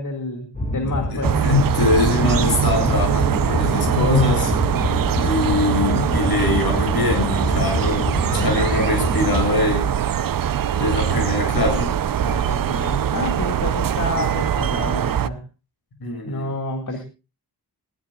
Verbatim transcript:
del, del mar. Pues. Ella estaba trabajando con esas cosas y, y le iba muy bien. Claro, salió muy respirado de, de la primera clase. Mm. No,